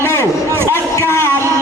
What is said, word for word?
Zakat